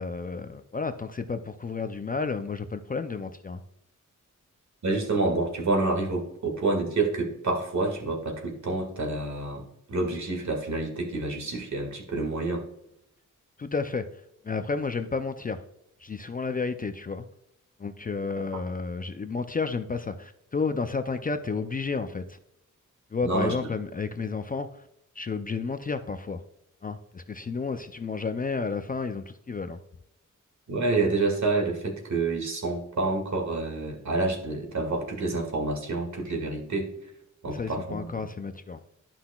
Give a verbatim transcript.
Euh, voilà, tant que c'est pas pour couvrir du mal, moi je vois pas le problème de mentir, hein. Bah, justement, donc tu vois, on en arrive au, au point de dire que parfois, tu vois, pas tout le temps, tu as la, l'objectif, la finalité qui va justifier un petit peu le moyen. Tout à fait. Mais après, moi j'aime pas mentir. Je dis souvent la vérité, tu vois. Donc euh, j'ai- mentir, j'aime pas ça. Sauf dans certains cas, t'es obligé en fait. Tu vois, par Non, exemple, je- am- avec mes enfants, je suis obligé de mentir parfois, hein. Parce que sinon, si tu mens jamais, à la fin, ils ont tout ce qu'ils veulent, hein. ouais, il y a déjà ça, et le fait qu'ils sont pas encore euh, à l'âge de- d'avoir toutes les informations, toutes les vérités. C'est ça, Donc ils sont pas parfois, encore assez matures.